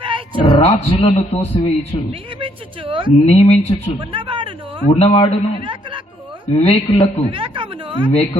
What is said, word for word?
రాజులను తోసివేయుచు నియమించుచు ఉన్నవాడును వివేకులకు వివేకమును